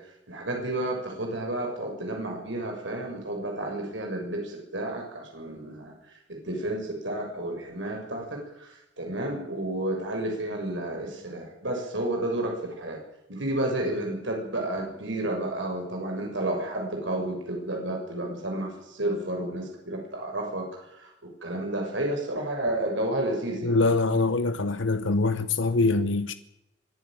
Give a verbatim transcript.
الحاجات دي بقى بتاخدها بقى بتقعد تجمّع فيها فاهم، وتقعد بقى تعلّي فيها لللبس بتاعك عشان الdefense بتاعك أو الحماية بتاعتك تمام، وتعلّي فيها ال السلاح، بس هو ده دورك في الحياة. بتيجي بقى زي إيفنتات بقى كبيرة بقى، وطبعًا أنت لو حد قوي بتبدأ بقى بتبقى مسمّع في السيرفر وناس كتيرة بتعرفك والكلام ده، فهي الصراحة جوّها لذيذ يعني. لا لا، انا اقول لك على حاجه. كان واحد صاحبي يعني